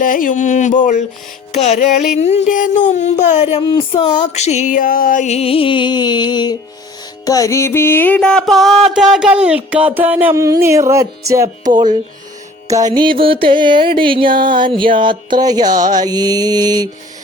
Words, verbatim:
പിടയുമ്പോൾ കരളിൻ്റെ നൊമ്പരം സാക്ഷിയായി. കരിവീണ പാതകൾ കഥനം നിറച്ചപ്പോൾ കനിവ് തേടി ഞാൻ യാത്രയായി.